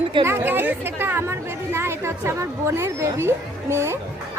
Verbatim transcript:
না গাইস, এটা আমার বেবি না, এটা হচ্ছে আমার বোনের বেবি মেয়ে।